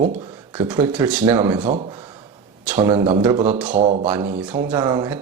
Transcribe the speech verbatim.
그 프로젝트를 진행하면서 저는 남들보다 더 많이 성장했